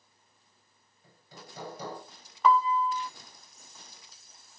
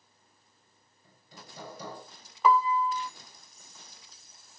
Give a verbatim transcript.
(no speech)